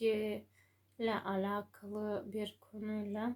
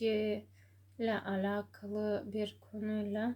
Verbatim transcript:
ile alakalı bir konuyla